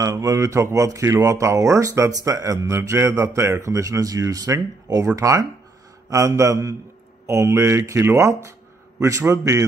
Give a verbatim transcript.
Uh, when we talk about kilowatt hours, that's the energy that the air conditioner is using over time. And then only kilowatt, which would be